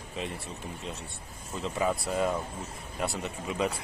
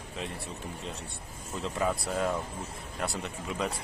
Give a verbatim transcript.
To je jediné, co k tomu můžu říct. Choď do práce a buď, já jsem taky blbec,